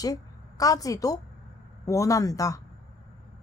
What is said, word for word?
까지도 원한다.